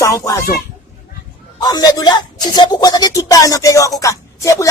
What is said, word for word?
temps poison. On me dit là, si c'est pour quoi ça dit tout bas dans le pays, c'est pour